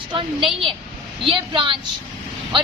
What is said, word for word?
नहीं है ये ब्रांच। और